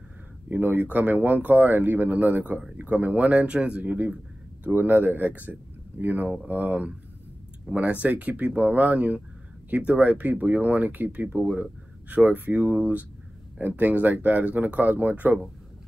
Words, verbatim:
You know, you come in one car and leave in another car. You come in one entrance and you leave through another exit. You know, um, when I say keep people around you, keep the right people. You don't want to keep people with a short fuse and things like that. It's going to cause more trouble.